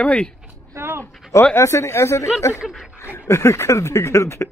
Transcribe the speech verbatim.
भाई ओए ऐसे नहीं ऐसे नहीं कर दे कर दे